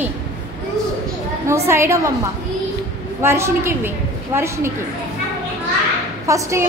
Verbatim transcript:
నువ్వు సైడ్ అవ్వమ్మా. వర్షినికి ఇవ్వి, వర్షినికి ఫస్ట్